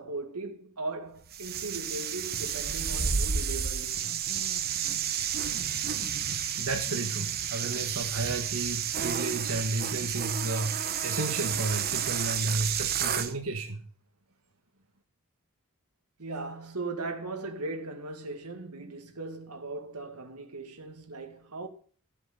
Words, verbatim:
supportive or intimidated depending on who delivers. That's very true. Awareness of hierarchy, privilege, and influence is uh, essential for ethical and uh, respectful communication. Yeah, so that was a great conversation. We discussed about the communications, like how